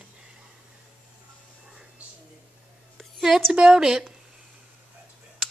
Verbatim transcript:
But yeah, that's about it.